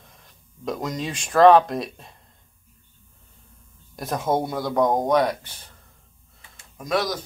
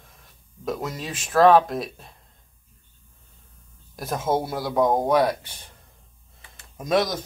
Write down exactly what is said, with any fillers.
But when you stripe it, it's a whole nother ball of wax. Another